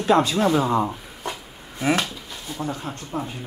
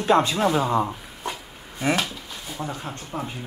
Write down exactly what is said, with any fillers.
半瓶了不是哈？嗯，我刚才看出半瓶了。